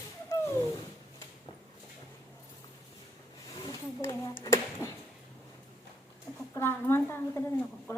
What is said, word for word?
cooker అనమాట ఆగుతుంది నాకు కుక్కర్